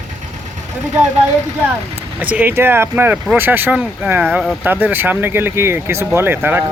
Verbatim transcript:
আচ্ছা, এইটা আপনার প্রশাসন তাদের সামনে গেলে কি কিছু বলে তারা?